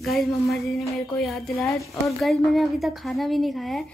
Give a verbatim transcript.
Guys मम्मा जी ने मेरे को याद दिलाया। और गाइस मैंने अभी तक खाना भी नहीं खाया है।